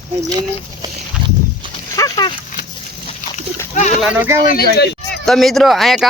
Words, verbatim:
તો મિત્રો અહીંયા